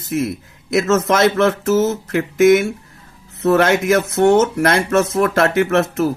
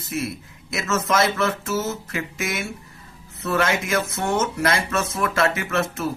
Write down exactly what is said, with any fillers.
C. eight plus five plus two, fifteen. So write here four. nine plus four, thirty plus two.